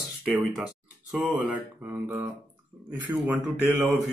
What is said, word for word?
stay with us. So like uh, the if you want to tell our